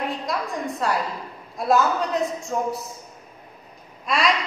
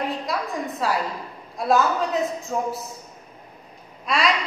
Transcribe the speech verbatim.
He comes inside along with his troops and